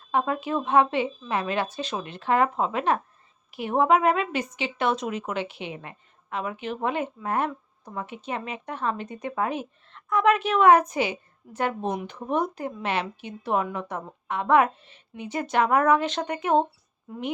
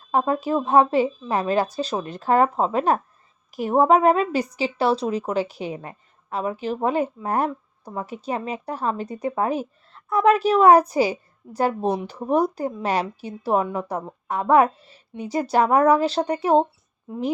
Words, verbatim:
আবার কেউ ভাবে ম্যামের আজকে শরীর খারাপ হবে না, কেউ আবার ম্যামের বিস্কিটটাও চুরি করে খেয়ে নেয়। আবার কেউ বলে ম্যাম তোমাকে কি আমি একটা হামি দিতে পারি। আবার কেউ আছে যার বন্ধু বলতে ম্যাম কিন্তু অন্যতম। আবার নিজের জামার রঙের সাথে কেউ